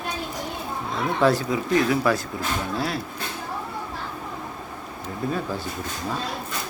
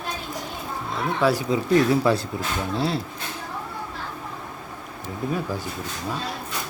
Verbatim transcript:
அதுவும் பாசிப்பருப்பு, இதுவும் பாசிப்பருப்பு தானே, ரெண்டுமே பாசிப்பருப்பு தான்.